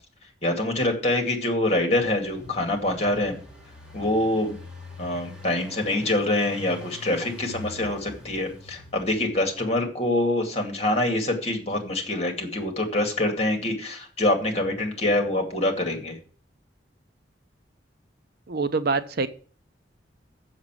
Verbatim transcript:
या तो मुझे लगता है कि जो राइडर है जो खाना पहुंचा रहे हैं वो टाइम से नहीं चल रहे हैं, या कुछ ट्रैफिक की समस्या हो सकती है। अब देखिए, कस्टमर को समझाना ये सब चीज़ बहुत मुश्किल है, क्योंकि वो तो ट्रस्ट करते हैं कि जो आपने कमिटमेंट किया है वो आप पूरा करेंगे। वो तो बात सही